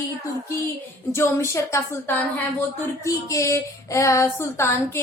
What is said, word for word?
तुर्की जो मिस्र का सुल्तान है वो तुर्की के सुल्तान के